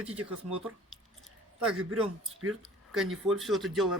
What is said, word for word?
Хотите осмотр? Также берем спирт, канифоль, все это дело